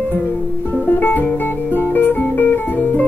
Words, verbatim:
(no speech)